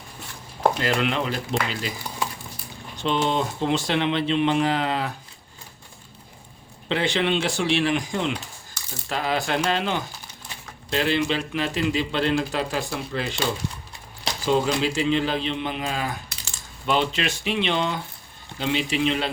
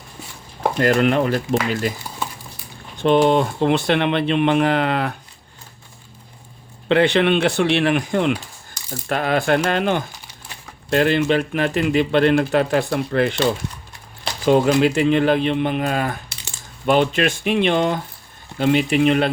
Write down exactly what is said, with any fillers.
meron na ulit bumili. So, kumusta naman yung mga presyo ng gasolina ngayon? Nagtaasan na, no? Pero yung belt natin di pa rin nagtataas ng presyo. So, gamitin nyo lang yung mga vouchers ninyo. Gamitin nyo lang